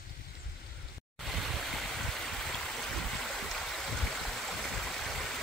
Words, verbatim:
(no speech)